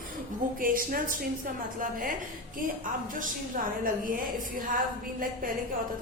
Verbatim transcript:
vocational streams का मतलब है कि अब जो स्ट्रीम्स आने लगी है, if you have been like, पहले क्या होता था